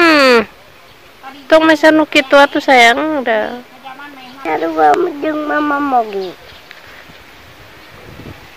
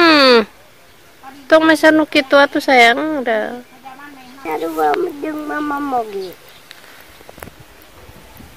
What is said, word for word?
Hmm. Tong masano kito ato sayang dah. Aduh, jeung mama mogi.